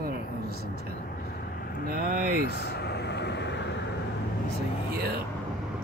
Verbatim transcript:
on this antenna. Nice. So, yep.